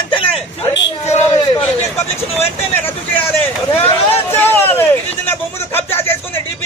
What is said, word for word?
Public వెంటనే రద్దు చేయాలి. గిరిజన భూములు కబ్జా చేసుకునే